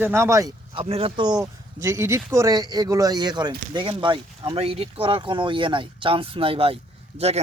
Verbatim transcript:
না ভাই আপনারা তো যে এডিট করে এগুলো ইয়ে করেন, দেখেন ভাই আমরা এডিট করার কোনো ইয়ে নাই, চান্স নাই ভাই। দেখেন